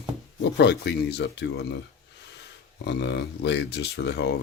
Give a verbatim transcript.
We'll probably clean these up too on the on the lathe just for the hell of it.